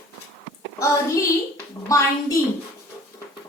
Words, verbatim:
early binding